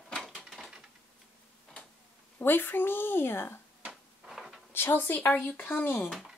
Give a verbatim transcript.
Wait for me. Chelsea, are you coming?